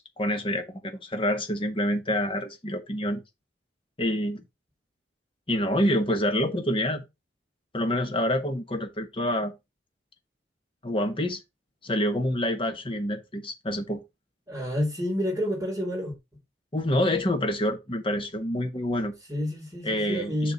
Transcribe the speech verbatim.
con eso ya como que no cerrarse simplemente a recibir opiniones. Y, y no, y pues darle la oportunidad. Por lo menos ahora con, con respecto a, a One Piece, salió como un live action en Netflix hace poco. Ah, sí, mira que no me parece malo. Uf, no, de hecho me pareció, me pareció muy, muy bueno. Sí, sí, sí, sí, sí, a Eh, y mí.